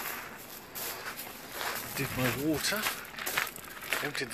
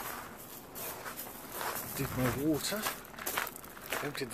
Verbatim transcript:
Did my water, emptied